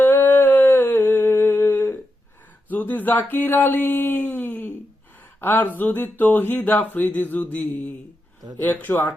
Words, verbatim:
যদি জাকির আলী আর যদি তৌহিদ আফ্রিদি যদি একশো